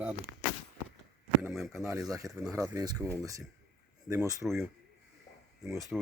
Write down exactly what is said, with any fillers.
Раду. Ви на моєму каналі Захід Виноград Рівненської області. Демонструю, демонструю